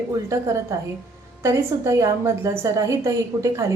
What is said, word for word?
उलट करत आहे, तरी सुद्धा यामधलं जराही दही कुठे खाली